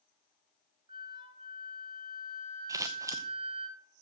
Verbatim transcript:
(no speech)